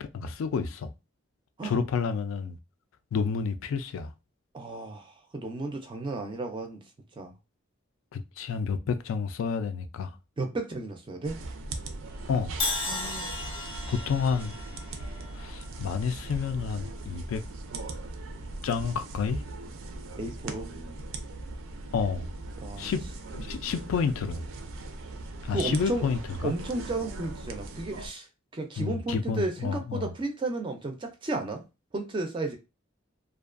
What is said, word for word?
아까 쓰고 있어. 아, 졸업하려면은 논문이 필수야. 아, 그 논문도 장난 아니라고 하는데 진짜 그치, 한 몇백 장 써야 되니까. 몇백 장이나 써야 돼? 어, 보통 한, 많이 쓰면 한 이백 장 가까이? 에이포로. 어, 와, 십, 십 포인트로. 아, 그거 십일 엄청 포인트인가? 엄청 작은 포인트잖아. 그게 그냥 기본 음, 포인트인데 기본, 어, 생각보다 어. 프린트하면 엄청 작지 않아? 폰트 사이즈.